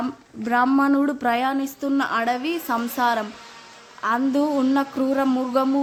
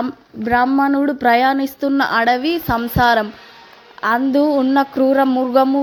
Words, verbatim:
బ్రాహ్మణుడు ప్రయాణిస్తున్న అడవి సంసారం. అందు ఉన్న క్రూర మృగము